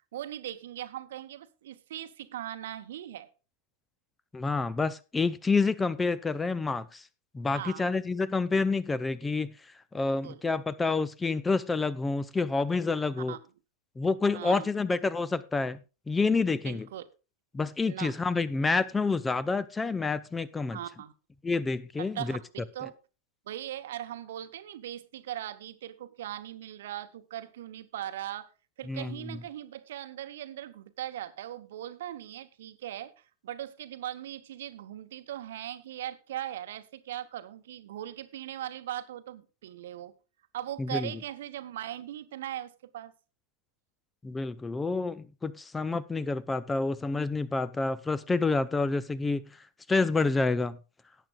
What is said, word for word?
वो नहीं देखेंगे, हम कहेंगे बस इसे सिखाना ही है। हाँ, बस एक चीज़ ही कंपेयर कर रहे हैं, मार्क्स। बाकी हाँ, सारी चीज़ें कंपेयर नहीं कर रहे कि अ, बिल्कुल। क्या पता उसकी इंटरेस्ट अलग हो, उसकी हॉबीज अलग हो, हाँ, वो कोई और हाँ, चीज़ में बेटर हो सकता है, ये नहीं देखेंगे। बिल्कुल, बस एक ना, चीज़, हाँ भाई मैथ्स में वो ज्यादा अच्छा है, मैथ्स में कम अच्छा है, हाँ, ये देख के मतलब जज हम भी तो करते हैं। वही है, और हम बोलते नहीं बेइज्जती करा दी, तेरे को क्या नहीं मिल रहा, तू कर क्यों नहीं पा रहा? फिर कहीं न हम्म। कहीं बच्चा अंदर ही अंदर घुटता जाता है, वो बोलता नहीं है, ठीक है, बट उसके दिमाग में ये चीज़ें घूमती तो हैं कि यार क्या यार, ऐसे क्या करूँ कि घोल के पीने वाली बात हो तो पी ले वो। अब वो करे बिल्कुल कैसे जब माइंड ही इतना है उसके पास? बिल्कुल, वो कुछ सम अप नहीं कर पाता, वो समझ नहीं पाता, फ्रस्ट्रेट हो जाता है, और जैसे कि स्ट्रेस बढ़ जाएगा।